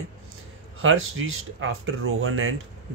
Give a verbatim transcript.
Harsh reached after Rohan and